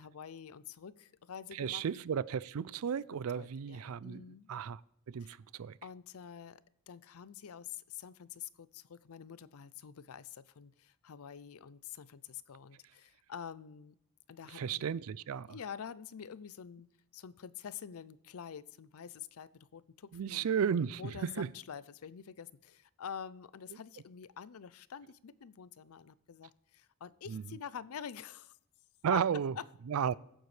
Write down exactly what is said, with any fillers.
Hawaii und Zurückreise Per gemacht. Schiff oder per Flugzeug oder wie Ja, haben mhm. aha, mit dem Flugzeug. Und, äh, dann kam sie aus San Francisco zurück. Meine Mutter war halt so begeistert von Hawaii und San Francisco und, ähm, und da hatten Verständlich, ja. ja, da hatten sie mir irgendwie so 'n so 'n Prinzessinnenkleid, so 'n weißes Kleid mit roten Wie Tupfen und schön. roter Samtschleife, das werde ich nie vergessen. Ähm, und das hatte ich irgendwie an und da stand ich mitten im Wohnzimmer und habe gesagt: „Und ich ziehe Mhm. nach Amerika.“ Au, wow.